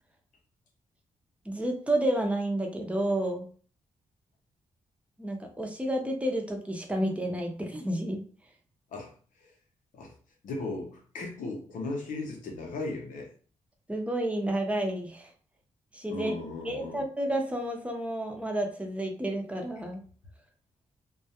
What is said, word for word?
ずっとではないんだけど、なんか推しが出てる時しか見てないって感じ。あ、あ、でも結構このシリーズって長いよね。すごい長いし、うんで、原うんうん。作がそもそもまだ続いてるから、